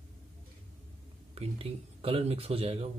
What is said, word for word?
Painting colour mix हो जाएगा।